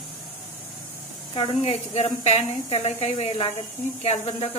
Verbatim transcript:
काढून घ्यायची. गरम पॅन आहे, त्याला काही वेळ लागत नाही. गॅस बंद कर.